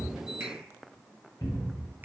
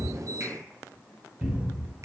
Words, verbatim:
(no speech)